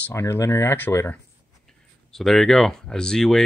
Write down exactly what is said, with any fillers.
on your linear actuator. So there you go, a Z-Wave